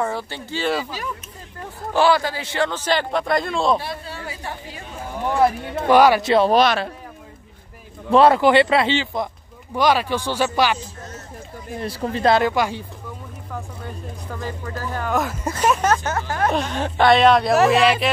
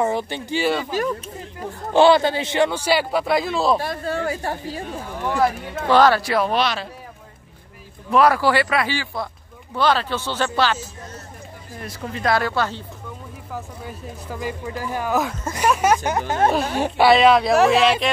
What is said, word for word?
Eu tenho que... Ó, oh, tá deixando o cego pra trás de novo. Não, ele tá vindo. Bora, tio, bora. Bora correr pra rifa. Bora, que eu sou o Zé Pato. Eles convidaram eu pra rifa. Vamos rifar sobre a gente também por dois reais. Aí, ó, minha mulher quer...